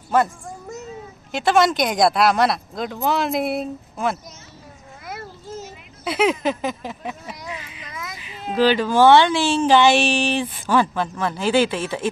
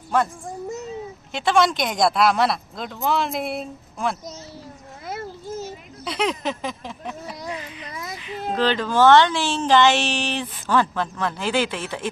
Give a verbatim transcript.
मन इथं मन के ह्याच्यात हा म्हणा गुड मॉर्निंग मन गुड मॉर्निंग गाईज मन मन मन इथं इथं इथं